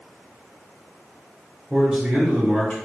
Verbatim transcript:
Towards the end of the march,